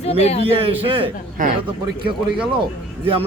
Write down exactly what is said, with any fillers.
media এসে এটা তো পরীক্ষা করে গেল যে